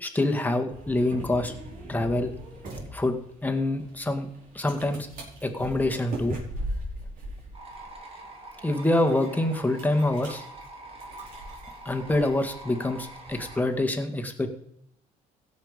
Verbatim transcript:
still have living cost, travel, food, and some sometimes accommodation too. If they are working full time hours, unpaid hours becomes exploitation. Expect